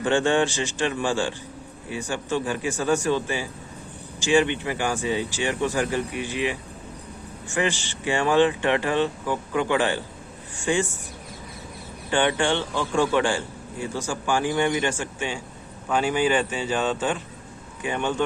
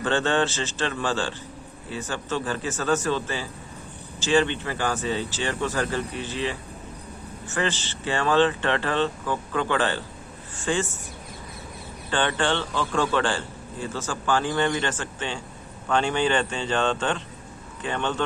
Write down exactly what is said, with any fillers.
Brother, sister, mother, ये सब तो घर के सदस्य होते हैं। चेयर बीच में कहाँ से आई? चेयर को सर्कल कीजिए। Fish, camel, turtle, crocodile. Fish, turtle और क्रोकोडाइल, ये तो सब पानी में भी रह सकते हैं, पानी में ही रहते हैं ज़्यादातर। कैमल तो